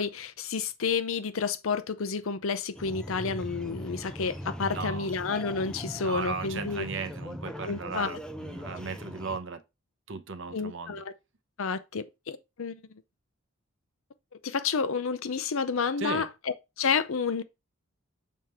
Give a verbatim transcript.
sistemi di trasporto così complessi qui in Italia non mi sa che a parte a No, Milano non ci no, sono, non c'entra quindi niente, non puoi paragonarlo infatti. con la metro di Londra, tutto un altro mondo. Infatti, fatti. E, mhmm ti faccio un'ultimissima Sì. domanda: ehm, c'è un